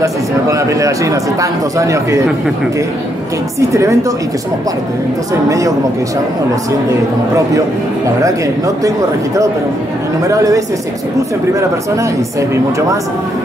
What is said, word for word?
Si se me pone la piel de gallina, hace tantos años que, que, que existe el evento y que somos parte, entonces medio como que ya uno lo siente como propio. La verdad que no tengo registrado, pero innumerables veces expuse en primera persona y Cés vi mucho más.